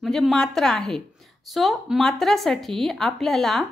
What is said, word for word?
म्हणजे मात्रा आहे. सो मात्रासाठी आपल्याला